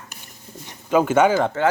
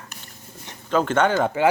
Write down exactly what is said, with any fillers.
좀 기다려라. 빼가